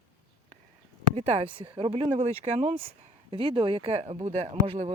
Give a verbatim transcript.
Вітаю всіх! Роблю невеличкий анонс відео, яке буде, можливо,